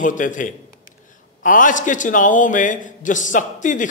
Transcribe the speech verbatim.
होते थे। आज के चुनावों में जो सख्ती